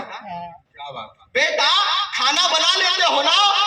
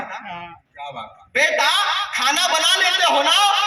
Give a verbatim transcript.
बेटा खाना बना लेते हो ना?